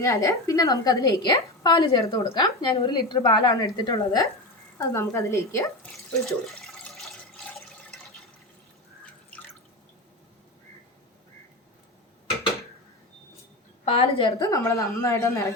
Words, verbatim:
കഴിഞ്ഞാൽ പിന്നെ നമുക്കതിലേക്ക് പാല് ചേർത്ത് കൊടുക്കാം. ഞാൻ ഒരു ലിറ്റർ പാലാണ് എടുത്തിട്ടുള്ളത്. അത് നമുക്കതിലേക്ക് ഒഴിച്ചു കൊടുക്കാം. പാല് ചേർത്ത് നമ്മൾ നന്നായിട്ട്